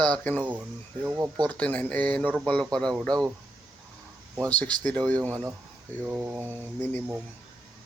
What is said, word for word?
Sa akin noon, yung one forty-nine, eh normal pa daw daw. one sixty daw yung ano, yung minimum.